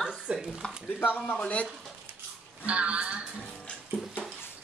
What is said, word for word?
Di ba akong makulit? Ah.